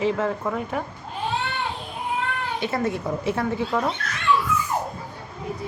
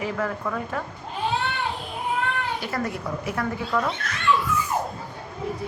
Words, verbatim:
এইবার করো এটা, এখান থেকে করো, এখান থেকে করো।